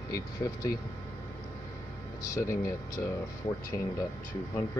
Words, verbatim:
eight fifty. It's sitting at uh, fourteen point two hundred.